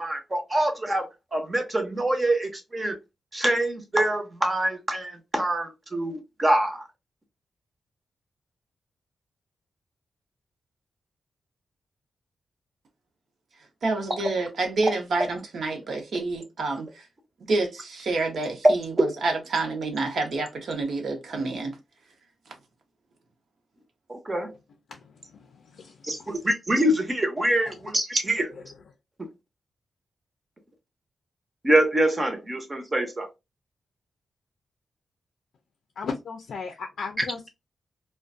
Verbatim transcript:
mind, for all to have a metanoia experience, change their minds and turn to God. That was good. I did invite him tonight, but he um, did share that he was out of town and may not have the opportunity to come in. Okay. We, we is here. We're, we're here. Yes, yes, honey. You was going to say something. I was going to say, I, I was just